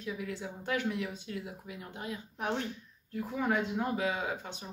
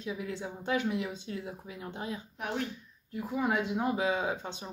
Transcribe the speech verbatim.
qu'il y avait les avantages, mais il y a aussi les inconvénients derrière. Ah oui. Du coup, on a dit non, bah, enfin, sur le